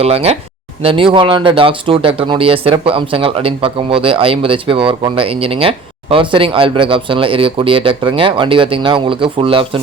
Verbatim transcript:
பார்த்துக்கலாங்க. இந்த new Haaland tax two டிராக்டர்னுடைய சிறப்பு அம்சங்கள் அப்படின்னு பார்க்கும்போது ஐம்பது ஹெச்பி பவர் கொண்ட இன்ஜினுங்க. பவர் ஸ்டீரிங் ஆயில் பிரேக் ஆப்ஷனில் இருக்கக்கூடிய டிராக்டருங்க. வண்டி பார்த்திங்கன்னா உங்களுக்கு ஃபுல் ஆப்ஷன்